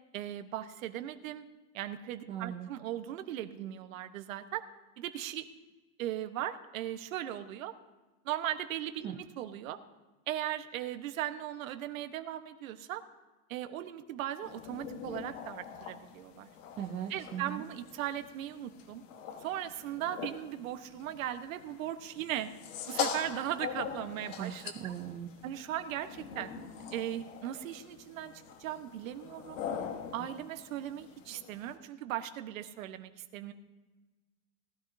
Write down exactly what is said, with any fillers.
eee, bahsedemedim. Yani kredi Hıı. kartım olduğunu bile bilmiyorlardı zaten. Bir de bir şey, eee, var. Eee, şöyle oluyor: Normalde belli bir Hı. limit oluyor. Eğer, eee, düzenli onu ödemeye devam ediyorsan, eee, o limiti bazen otomatik olarak da arttırabiliyorlar Evet, ve ben bunu evet. iptal etmeyi unuttum. Sonrasında benim bir borçluma geldi ve bu borç yine bu sefer daha da katlanmaya başladı. Of, o! Hani, şu an gerçekten, eee, nasıl işin içinden çıkacağımı bilemiyorum. Aileme söylemeyi hiç istemiyorum çünkü başta bile söylemek istemiyorum.